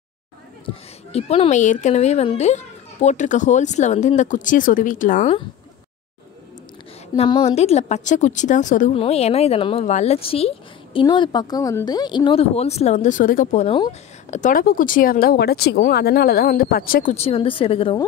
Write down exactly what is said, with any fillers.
இப்போ நம்ம ஏற்கனவே வந்து போட்டிருக்க ஹோல்ஸில் வந்து இந்த குச்சியை சொருவிக்கலாம். நம்ம வந்து இதில் பச்சை குச்சி தான் சொருகணும், ஏன்னா இதை நம்ம வளைச்சி இன்னொரு பக்கம் வந்து இன்னொரு ஹோல்ஸில் வந்து சொருக போகிறோம். தொடப்பு குச்சியாக இருந்தால் உடச்சிக்கும், அதனால தான் வந்து பச்சை குச்சி வந்து செருகிறோம்.